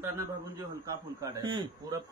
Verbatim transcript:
ना भाभून जो हल्का फुल्का है पूरा